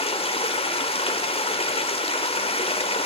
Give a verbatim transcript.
(no speech)